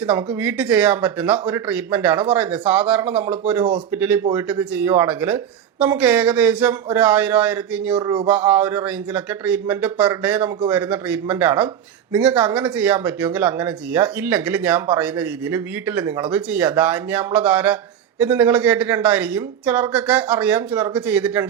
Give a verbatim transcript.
നമുക്ക് വീട്ടിൽ ചെയ്യാൻ പറ്റുന്ന ഒരു ട്രീറ്റ്മെന്റ് ആണ് പറയുന്നത്. സാധാരണ നമ്മളിപ്പോൾ ഒരു ഹോസ്പിറ്റലിൽ പോയിട്ട് ഇത് ചെയ്യുവാണെങ്കിൽ നമുക്ക് ഏകദേശം ഒരു ആയിരം ആയിരത്തി അഞ്ഞൂറ് രൂപ ആ ഒരു റേഞ്ചിലൊക്കെ ട്രീറ്റ്മെന്റ് പെർ ഡേ നമുക്ക് വരുന്ന ട്രീറ്റ്മെന്റ് ആണ്. നിങ്ങൾക്ക് അങ്ങനെ ചെയ്യാൻ പറ്റുമെങ്കിൽ അങ്ങനെ ചെയ്യുക. ഇല്ലെങ്കിൽ ഞാൻ പറയുന്ന രീതിയിൽ വീട്ടിൽ നിങ്ങളത് ചെയ്യുക. ധാന്യാമ്ലധാര എന്ന് നിങ്ങൾ കേട്ടിട്ടുണ്ടായിരിക്കും, ചിലർക്കൊക്കെ അറിയാം, ചിലർക്ക് ചെയ്തിട്ടുണ്ട്.